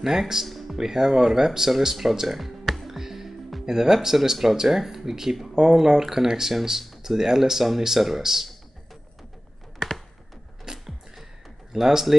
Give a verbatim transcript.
Next, we have our web service project. In the web service project, we keep all our connections to the L S Omni service. Lastly,